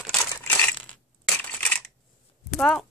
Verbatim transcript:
Well,